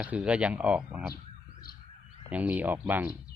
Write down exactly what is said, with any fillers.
ก็คือก็ยังออกนะครับยังมีออกบ้าง